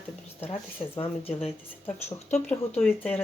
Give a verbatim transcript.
Буду старатися з вами ділитися. Так що, хто приготує цей рецепт,